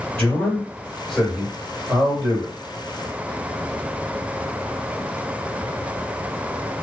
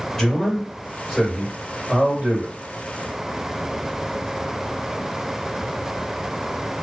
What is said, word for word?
"Gentlemen," said he, "I'll do it."